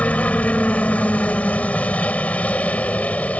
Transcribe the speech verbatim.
(no speech)